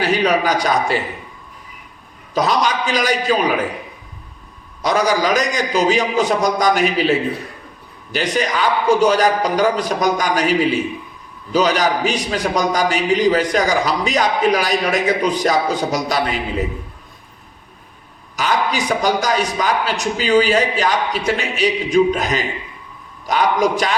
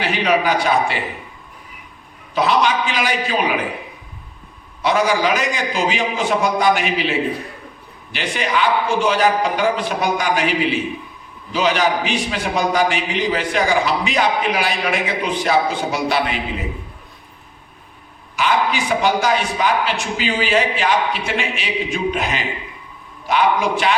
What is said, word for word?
नहीं लड़ना चाहते हैं तो हम आपकी लड़ाई क्यों लड़े, और अगर लड़ेंगे तो भी हमको सफलता नहीं मिलेगी। जैसे आपको दो हज़ार पंद्रह में सफलता नहीं मिली, दो हज़ार बीस में सफलता नहीं मिली, वैसे अगर हम भी आपकी लड़ाई लड़ेंगे तो उससे आपको सफलता नहीं मिलेगी। आपकी सफलता इस बात में छुपी हुई है कि आप कितने एकजुट हैं। तो आप लोग चार